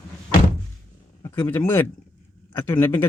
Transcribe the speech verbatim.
คือมันจะมืดอ่ะจุดไหนเป็น